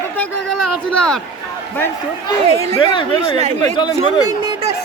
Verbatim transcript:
কত টাকা গেল হাসিলার ভাই সত্যি বেরে বেরে একদম চলেন বেরে